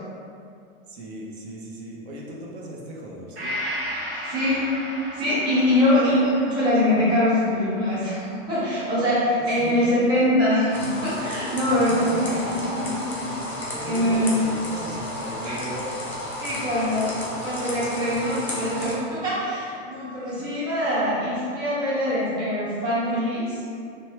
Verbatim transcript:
Sí, sí, sí, sí. Oye, ¿tú topas a este Jodorowsky? Sí, sí, y, y yo, y yo mucho la Cineteca a ver sus películas. O sea, en el Sí, setenta. No, de verdad que es muy eh, bueno, tiene sus películas. sí, cuando, cuando le exprimimos mucho. No, pero sí iba, y fui a ver la de eh, Families.